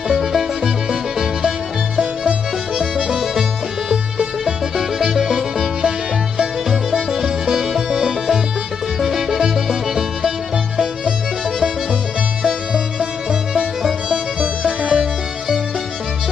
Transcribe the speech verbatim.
(no speech)